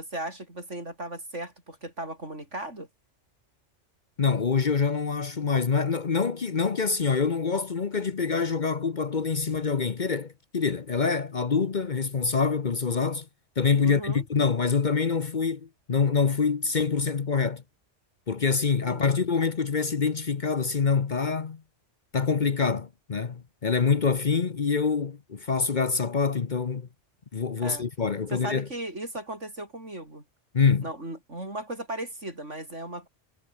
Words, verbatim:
Você acha que você ainda estava certo porque estava comunicado? Não, hoje eu já não acho mais. Não, é- não, não que, não que assim, ó, eu não gosto nunca de pegar e jogar a culpa toda em cima de alguém. Querida, querida, ela é adulta, responsável pelos seus atos. Também podia ter Uhum, dito não, mas eu também não fui, não, não fui cem por cento correto. Porque assim, a partir do momento que eu tivesse identificado assim, não tá, tá complicado, né? Ela é muito afim e eu faço gato-sapato, então vou, vou é. sair fora. Eu Você sabe poderia. que isso aconteceu comigo. Hum, Não, n- uma coisa parecida, mas é uma